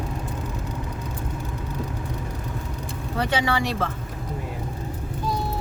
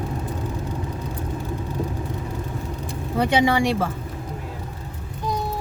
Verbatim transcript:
ว่าจะนอนนี่บ่